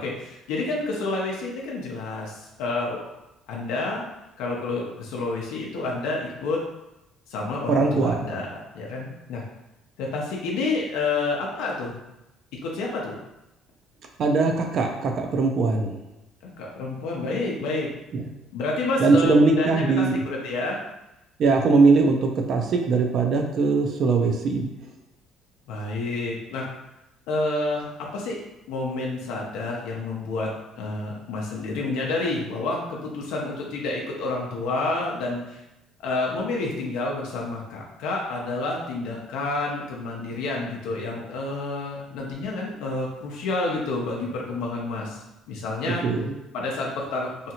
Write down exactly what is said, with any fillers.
Oke, jadi kan ke Sulawesi ini kan jelas uh, Anda kalau ke Sulawesi itu Anda ikut sama orang tua Anda, ya kan? Nah, ke Tasik ini uh, apa tuh? Ikut siapa tuh? Ada kakak, kakak perempuan. Kakak perempuan, baik, baik. Ya. Berarti Mas dan sudah menikah di Tasik berarti ya? Ya, aku memilih untuk ke Tasik daripada ke Sulawesi. Baik. Nah, Uh, apa sih momen sadar yang membuat uh, Mas sendiri menyadari bahwa keputusan untuk tidak ikut orang tua dan uh, memilih tinggal bersama kakak adalah tindakan kemandirian gitu yang uh, nantinya kan uh, krusial gitu bagi perkembangan Mas. Misalnya pada saat pertama